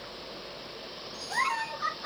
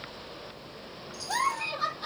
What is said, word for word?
(no speech)